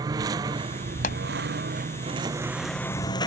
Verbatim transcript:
(no speech)